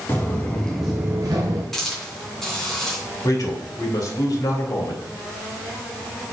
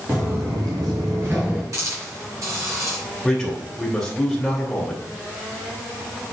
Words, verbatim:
Rachel, we must lose not a moment.